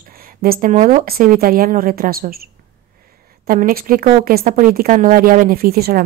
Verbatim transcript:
De este modo se evitarían los retrasos. También explicó que esta política no daría beneficios a la